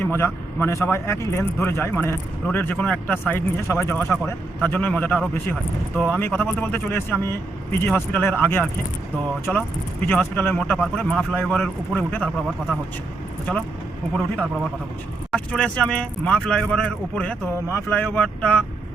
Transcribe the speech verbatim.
মজা, মানে সবাই একই লেন ধরে যায়, মানে রোডের যে কোনো একটা সাইড নিয়ে সবাই যাওয়া আসা করে, তার জন্যই মজাটা আরও বেশি হয়। তো আমি কথা বলতে বলতে চলে এসেছি আমি পিজি হসপিটালের আগে আর কি। তো চলো পিজি হসপিটালের মোড়টা পার করে মা ফ্লাইওভারের উপরে উঠে তারপর আবার কথা হচ্ছে। তো চলো উপরে উঠি তারপর আবার কথা বলছি। ফার্স্ট চলে এসেছি আমি মা ফ্লাইওভারের উপরে। তো মা ফ্লাইওভারটা